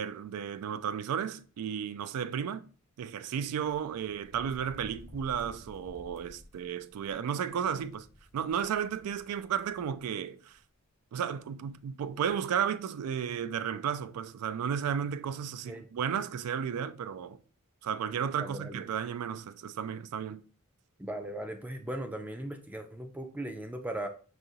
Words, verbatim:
de neurotransmisores y no se deprima. Ejercicio, eh, tal vez ver películas o este, estudiar, no sé, cosas así, pues. No, no necesariamente tienes que enfocarte como que, o sea, pu- pu- puedes buscar hábitos eh, de reemplazo, pues. O sea, no necesariamente cosas así Ok, buenas, que sea lo ideal, pero, o sea, cualquier otra vale, cosa que te vale. dañe menos es- está bien. Está bien. Vale, vale. Pues bueno, también investigando un poco y leyendo para